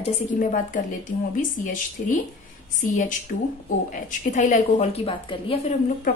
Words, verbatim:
जैसे कि मैं बात कर लेती हूँ अभी C H three C H two O H, ethyl alcohol की बात कर ली, या फिर हम लोग